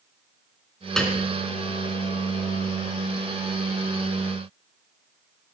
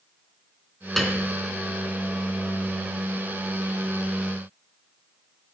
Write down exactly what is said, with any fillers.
(no speech)